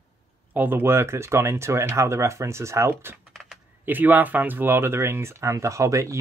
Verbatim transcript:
all the work that's gone into it and how the reference has helped. If you are fans of Lord of the Rings and The Hobbit, you